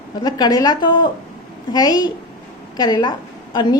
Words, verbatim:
मतलब करेला तो है ही करेला और